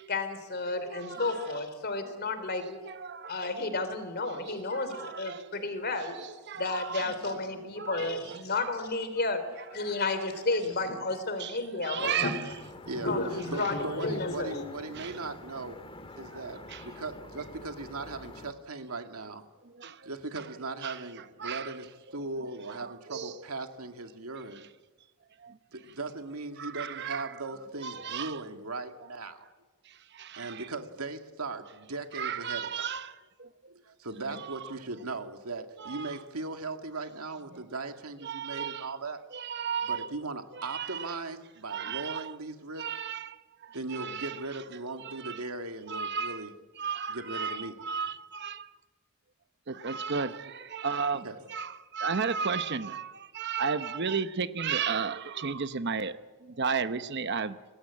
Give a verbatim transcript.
cancer, and so forth. So it's not like uh, he doesn't know. He knows uh, pretty well that there are so many people, not only here in the United States, but also in India, who suffer Yeah, from these but, chronic but what, he, what, he, illnesses. what he may not know is that because just because he's not having chest pain right now, just because he's not having blood in his stool or having trouble passing his urine, th- doesn't mean he doesn't have those things brewing right now. And because they start decades ahead of us. So that's what you should know, is that you may feel healthy right now with the diet changes you made and all that, but if you want to optimize by lowering these risks, then you'll get rid of, you won't do the dairy and you'll really get rid of the meat. That, that's good. Uh, Okay. I had a question. I've really taken the uh, changes in my diet recently. I've